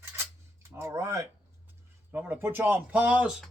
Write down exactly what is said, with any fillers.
All right. So I'm going to put you on pause.